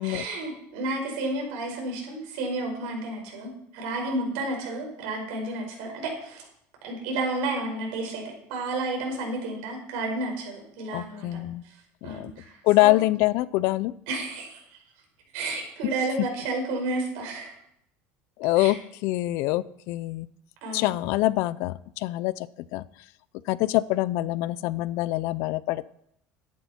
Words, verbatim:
అవును. నాకు సేమియా పాయసం ఇష్టం. సేమియా ఉప్మా అంటే నచ్చదు. రాగి ముద్ద నచ్చదు. రాగి గంజి నచ్చదు. అంటే ఇలా ఉన్నాయన్నమాట నా టేస్ట్ అయితే. పాల ఐటెమ్స్ అన్నీ తింటా. కర్డ్ నచ్చదు. ఇలా ఓకే. అనమాట. హ్మ్. ఓకే. సో కుడాలు తింటారా? కుడాలు? కుడాలు, భక్షాలు కుమ్మేస్తా. ఓకే. ఓకే. ఆ! చాలా బాగా, చాలా చక్కగా ఒక కథ చెప్పడం వల్ల మన సంబంధాలు ఎలా బలపడతాయి